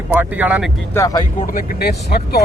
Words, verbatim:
party ਵਾਲਿਆਂ ਨੇ ਕੀਤਾ, ਹਾਈ ਕੋਰਟ ਨੇ ਕਿੰਨੇ ਸਖਤ